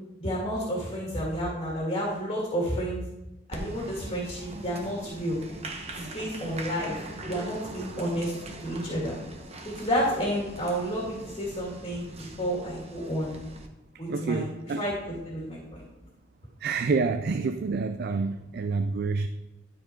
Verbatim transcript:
the amount of friends that we have now, that we have lots of friends, and even this friendship, they are not real. It's based on life. We are not being honest to each other. So to that end, I would love you to say something before I go on with my Okay. Uh, try to with my point. yeah, thank you for that um elaboration.